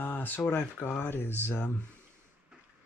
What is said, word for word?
Uh, so what I've got is um,